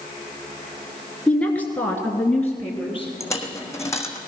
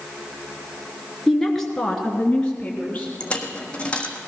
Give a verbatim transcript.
He next thought of the newspapers.